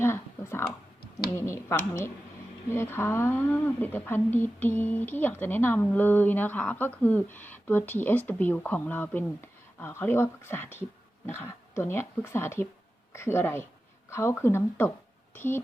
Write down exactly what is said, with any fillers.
ค่ะสาวๆนี่นี่ฟังนี้นี่เลยค่ะผลิตภัณฑ์ดีๆที่อยากจะแนะนำเลยนะคะก็คือตัว ที เอส ดับเบิลยู ของเราเป็นเขาเรียกว่าพฤกษาทิพย์นะคะตัวนี้พฤกษาทิพย์คืออะไรเขาคือน้ำตกที่